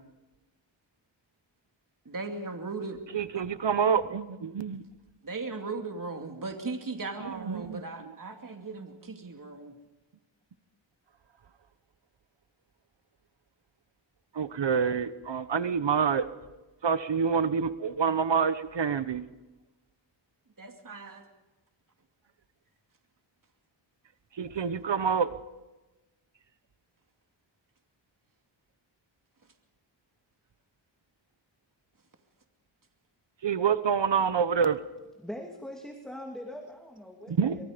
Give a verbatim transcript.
They in Rudy. Kiki, can you come up? They in Rudy room, but Kiki got her own room, but I, I can't get in Kiki room. Okay, um, I need mods. Tasha, you want to be one of my mods? You can be. That's fine. Key, can you come up? Key, what's going on over there? Basically, she summed it up. I don't know what.